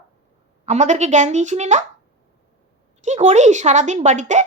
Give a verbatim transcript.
আমাদেরকে জ্ঞান দিয়েছিলি না? কি করিস সারাদিন বাড়িতে?